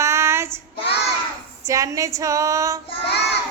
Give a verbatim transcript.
પાંચ ચાર ને છ